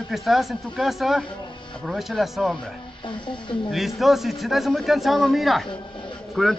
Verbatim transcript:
Que estás en tu casa, aprovecha la sombra. ¿Listo? Si te estás muy cansado, mira.